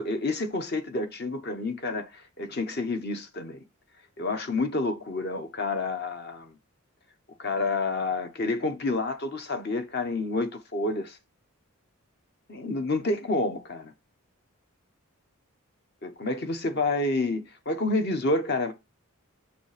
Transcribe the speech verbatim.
esse conceito de artigo, para mim, cara, é, tinha que ser revisto também. Eu acho muita loucura o cara, o cara querer compilar todo o saber, cara, em oito folhas. Não tem como, cara. Como é que você vai... Como é que o revisor, cara,